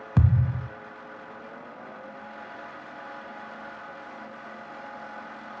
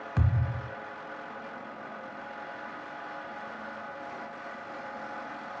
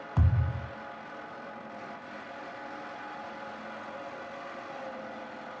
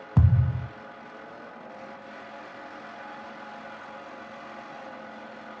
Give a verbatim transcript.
(no speech)